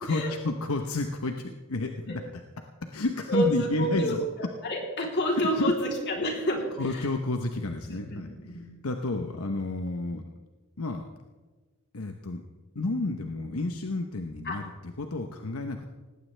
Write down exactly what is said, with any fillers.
高級交通高級ね。噛んで交通言えないぞ。公共あれ公共交通機関だ。公共交通機関ですね。はい。だと、あのーまあ、えっと、飲んでも飲酒運転になるあ、っていうことを考えなかった。